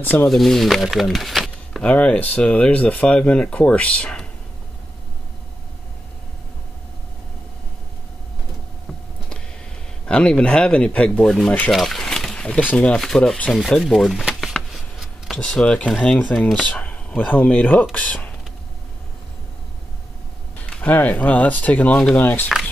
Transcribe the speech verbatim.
some other meaning back then. Alright, so there's the five minute course. I don't even have any pegboard in my shop. I guess I'm gonna have to put up some pegboard just so I can hang things with homemade hooks. Alright, well that's taken longer than I expected.